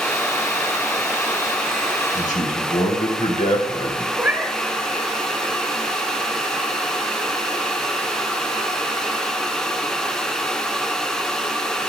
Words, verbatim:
And she was born with her death.